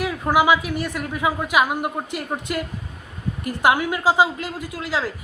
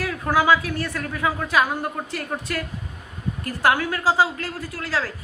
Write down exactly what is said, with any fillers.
সোনামাকে নিয়ে সেলিব্রেশন করছে, আনন্দ করছে, এ করছে, কিন্তু তামিমের কথা উঠলেই বুঝে চলে যাবে।